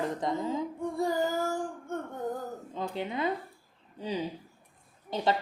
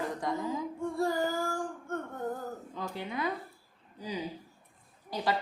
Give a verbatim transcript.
అడుగుతాను, ఓకేనా? ఇది పట్టు.